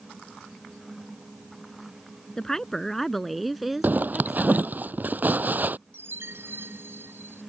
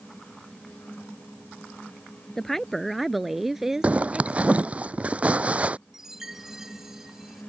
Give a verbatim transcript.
The Piper, I believe, is